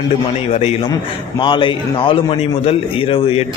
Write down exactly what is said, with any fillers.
இரண்டு மணி வரையிலும், மாலை நாலு மணி முதல் இரவு எட்டு